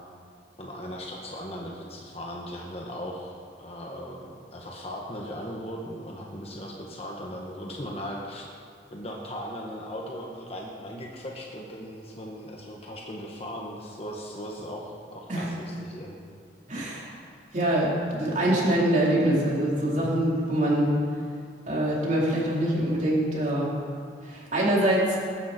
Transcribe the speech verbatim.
von einer Stadt zur anderen damit zu fahren. Die haben dann auch, äh, einfach Fahrten irgendwie angeboten. Man hat 'n bisschen was bezahlt und dann wurde man halt mit noch 'n paar anderen in 'n Auto rein reingequetscht und dann ist man erst mal 'n paar Stunden gefahren und so was so was ist auch auch ganz lustig, ja. Ja, einschneidende Erlebnisse, so Sachen, wo man äh, die man vielleicht auch nicht unbedingt, äh einerseits